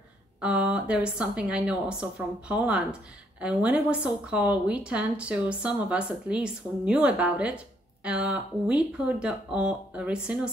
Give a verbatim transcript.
Uh, there is something I know also from Poland. And when it was so cold, we tend to, some of us at least who knew about it, uh, we put the uh, ricinus